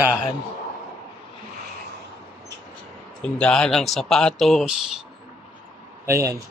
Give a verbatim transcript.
Tindahan. Tindahan ng sapatos. Ayan.